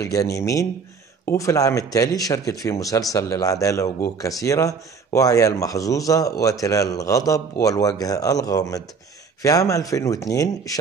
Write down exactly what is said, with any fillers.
الجانيمين، وفي العام التالي شاركت في مسلسل للعدالة وجوه كثيرة وعيال محظوظة وتلال الغضب والوجه الغامض. في عام ألفين واثنين